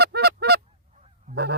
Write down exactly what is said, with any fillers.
(no speech)